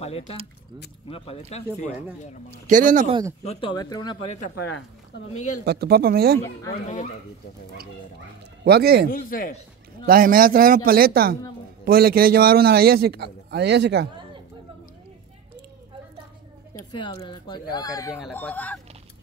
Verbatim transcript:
paleta, ¿Mm? Una paleta. Qué sí. Buena. ¿Quiere una paleta? Toto, ve a traer una paleta para Papá Miguel. ¿Para tu papá Miguel? Ah, no. Joaquín, dulce. Las gemelas trajeron paleta. Pues le quiere llevar una a la Jessica. A la Jessica. Qué feo habla la cual. Le va a caer bien a la cual.